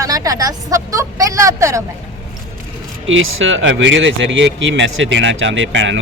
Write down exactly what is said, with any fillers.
ਤੁਹਾਡਾ ਸਭ ਤੋਂ ਪਹਿਲਾ ਧਰਮ ਹੈ। ਇਸ ਵੀਡੀਓ ਦੇ ਜ਼ਰੀਏ ਕੀ ਮੈਸੇਜ ਦੇਣਾ ਚਾਹੁੰਦੇ ਭੈਣਾਂ ਨੂੰ?